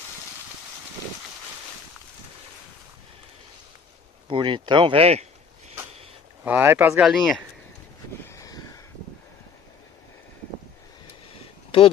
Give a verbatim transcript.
Bonitão, velho. Vai pras galinhas.